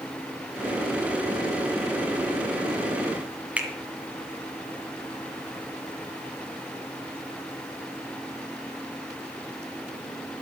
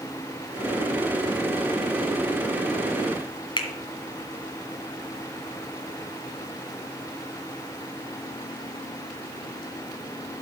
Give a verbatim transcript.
(no speech)